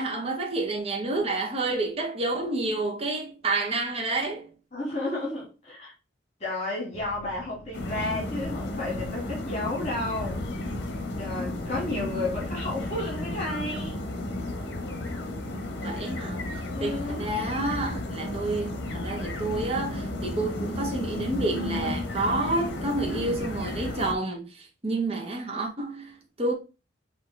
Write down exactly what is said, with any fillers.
Họ mới phát hiện là nhà nước là hơi bị cất giấu nhiều cái tài năng rồi đấy. Trời, do bà không tìm ra chứ không phải người ta cất giấu đâu. Trời, có nhiều người vẫn có hậu phương với thầy. Vậy hả? Thì thật ra là tôi, thật ra là tôi á, thì tôi cũng có suy nghĩ đến việc là có có người yêu xong rồi lấy chồng, nhưng mà họ tôi